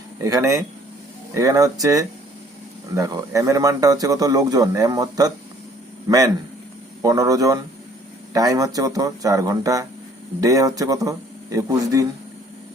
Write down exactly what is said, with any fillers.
এখানে এখানে হচ্ছে দেখো এম এর মানটা হচ্ছে কত, লোকজন এম অর্থাৎ ম্যান পনেরো জন, টাইম হচ্ছে কত চার ঘন্টা, ডে হচ্ছে কত একুশ দিন,